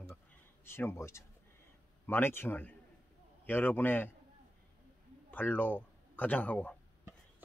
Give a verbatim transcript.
신은 뭐죠? 마네킹을 여러분의 발로 가장하고